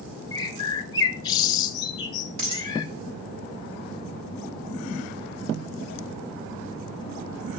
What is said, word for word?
(no speech)